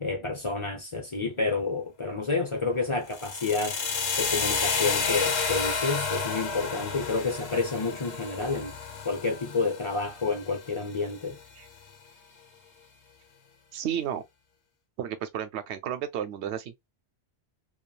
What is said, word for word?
eh, personas así, pero, pero no sé, o sea, creo que esa capacidad de comunicación que, que dices es muy importante y creo que se aprecia mucho en general en cualquier tipo de trabajo, en cualquier ambiente. Sí, no, porque pues por ejemplo acá en Colombia todo el mundo es así.